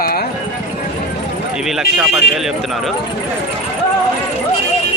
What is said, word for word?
ఇవి లక్ష పదివేలు చెప్తున్నారు.